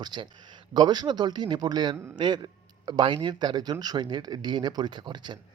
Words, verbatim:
করছে। গবেষণা দলটি নেপোলিয়নের বাহিনীর তেরো জন সৈন্যের ডিএনএ পরীক্ষা করেছেন।